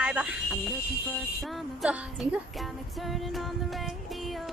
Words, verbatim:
来吧，走，金哥。